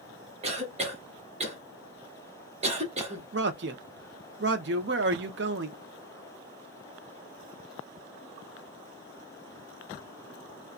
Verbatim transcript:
Radya, Radya, where are you going?